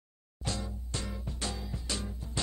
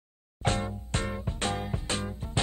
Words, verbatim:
(no speech)